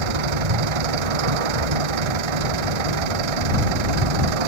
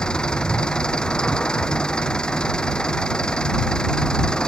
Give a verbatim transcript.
(no speech)